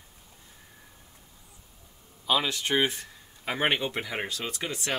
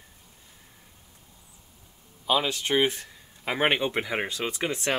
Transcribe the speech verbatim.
Honest truth, I'm running open header, so it's going to sound